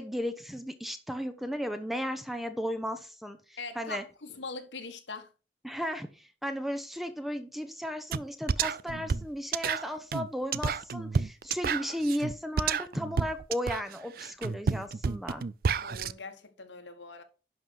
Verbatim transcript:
gereksiz bir iştah yüklenir ya, böyle ne yersen ye doymazsın. Evet, hani tam kusmalık bir iştah. Heh, hani böyle sürekli böyle cips yersin, işte pasta yersin, bir şey yersin, asla doymazsın. Sürekli bir şey yiyesin vardır. Tam olarak o yani, o psikoloji aslında. Doğru, gerçekten öyle bu arada.